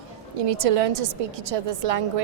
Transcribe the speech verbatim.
You need to learn to speak each other's language.